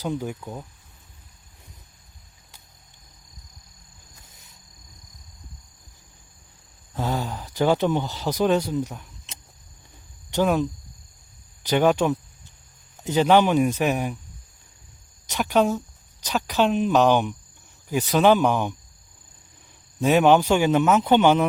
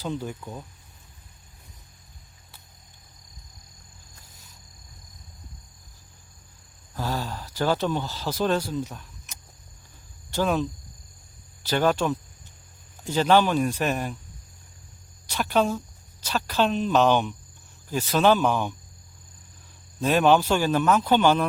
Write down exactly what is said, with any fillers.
손도 있고. 아, 제가 좀 허술했습니다. 저는 제가 좀 이제 남은 인생 착한 착한 마음, 선한 마음, 내 마음속에 있는 많고 많은